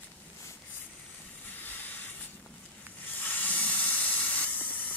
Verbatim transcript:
(no speech)